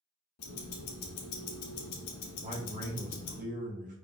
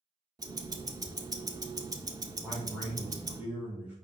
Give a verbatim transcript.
My brain was clear and